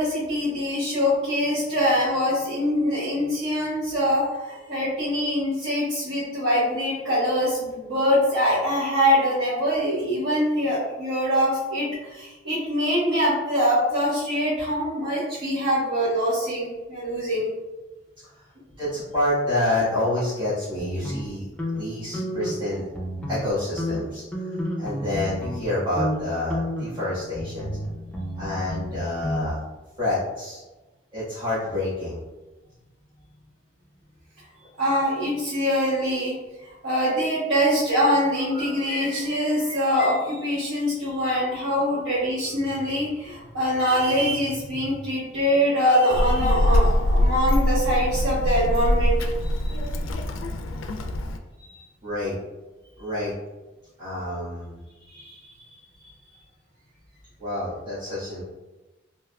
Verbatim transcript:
City, they showcased uh, was in ancient uh, uh, tiny insects with vibrant colors, birds I, I had never even he- heard of. It it made me ap- appreciate how much we have uh, losing losing. That's a part that always gets me. You see these pristine ecosystems, and then you hear about the deforestation and uh, threats. It's heartbreaking. Uh, it's really uh, they touched on integrations, uh, occupations too, and how traditionally uh, knowledge is being treated uh, on, uh, among the sides of the environment. Right, right. Um, well, that's such a